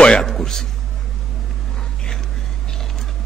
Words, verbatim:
আয়াত করছি।